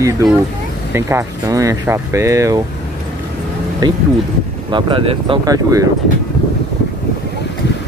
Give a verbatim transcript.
Tem castanha, chapéu, tem tudo. Lá pra dentro tá o cajueiro.